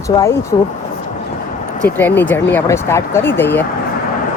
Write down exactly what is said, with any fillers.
જો આવી છું જે ટ્રેનની જર્ની આપણે સ્ટાર્ટ કરી દઈએ.